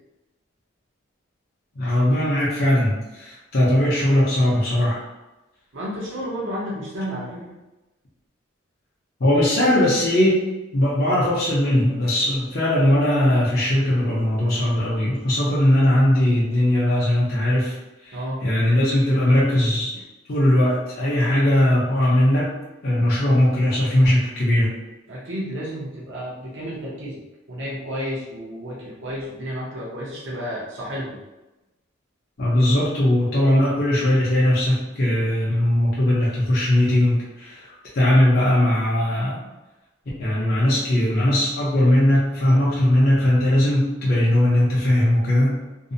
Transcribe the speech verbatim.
انا معاك فعلا. انت طبيعة شغلك صعب بصراحة. ما انت الشغل برضو عندك مش سهل على فكرة. هو مش سهل، بس ايه، ب- بعرف افصل منه. بس فعلا وانا في الشركة بيبقى الموضوع صعب قوي، خاصة ان انا عندي الدنيا بقى زي ما انت عارف. اه. يعني لازم تبقى مركز طول الوقت، اي حاجة تقع منك المشروع ممكن يحصل فيه مشاكل كبيرة. اكيد لازم تبقى بكامل تركيزك ونايم كويس وواكل كويس والدنيا معاك تبقى كويسة عشان تبقى صاحي لهم. آه، بالظبط. وطبعا بقى كل شوية تلاقي نفسك آه، مطلوب انك تخش ميتنج، تتعامل بقى مع، يعني مع ناس كي مع ناس اكبر منك، فاهم اكتر منك، فانت لازم تبين لهم ان انت فاهم وكده.